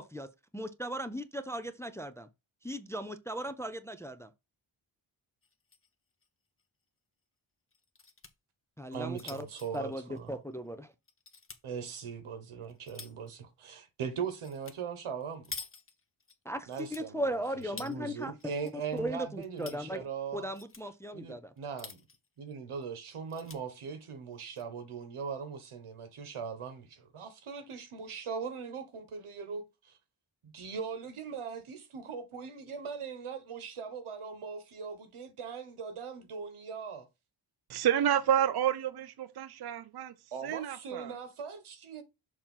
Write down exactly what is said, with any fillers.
مافیاست. مجتبی رو هم هیچ جا تارگت نکردم. هیچ جا مجتبی رو هم تارگت نکردم. کلمو خراب سر بازی کاپو دوباره. مرسی بازی رو کردی. بازی جدی حسین نعمتی هم شعبان بود. تقصیر توه آریا. من هم حق توهی رو توش دادم و خودم بود مافیا میزدم. نه میدونی داداش، چون من مافیایی توی مجتبی دنیا برام حسین نعمتی و شعبان میشه. رفتار توش مجتبی رو نگاه کن، پلیر رو دیالوگ مهدیس تو کاپوی میگه من انقدر مجتبی برام مافیا بوده دنگ دادم دنیا. سه نفر آریا بهش گفتن شهروند. سه نفر سه نفر چیه؟